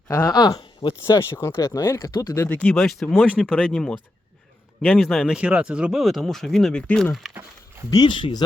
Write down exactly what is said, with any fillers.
А, а, от це ще конкретно Елька, тут іде такий, бачите, мощний передній мост. Я не знаю, нахіра це зробили, тому що він об'єктивно більший за